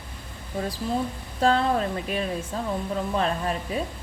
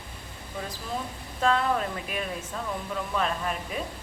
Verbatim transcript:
ஒரு ஸ்மூத்தான ஒரு material wise தான், ரொம்ப ரொம்ப அழகாக இருக்குது.